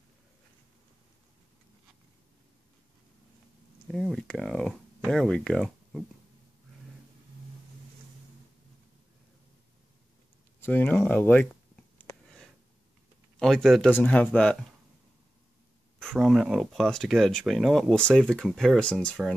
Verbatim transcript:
There we go. There we go. Oop. So, you know, I like I like that it doesn't have that prominent little plastic edge, but you know what? We'll save the comparisons for